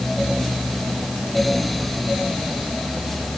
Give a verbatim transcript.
(no speech)